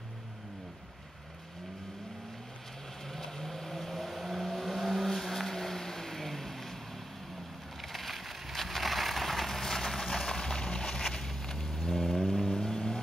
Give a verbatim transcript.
(no speech)